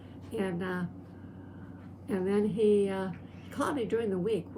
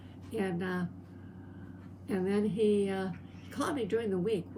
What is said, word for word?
And, uh, and then he, uh, he called me during the week.